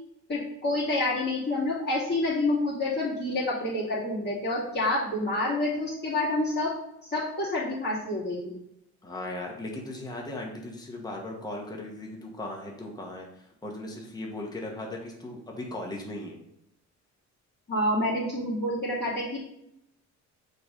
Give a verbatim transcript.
फिर कोई तैयारी नहीं थी, हम लोग ऐसे ही नदी में कूद गए थे और गीले कपड़े लेकर घूम रहे थे और क्या बीमार हुए थे उसके बाद हम सब, सबको सर्दी खांसी हो गई थी। हाँ यार, लेकिन तुझे याद है आंटी तुझे सिर्फ बार बार कॉल कर रही थी कि तू कहाँ है, तू कहाँ है। और तूने सिर्फ ये बोल के रखा था कि तू अभी कॉलेज में ही है। हाँ मैंने झूठ बोल के रखा था कि